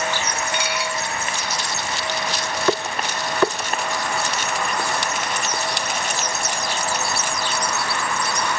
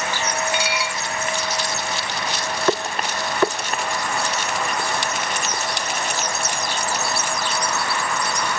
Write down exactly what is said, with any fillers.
(no speech)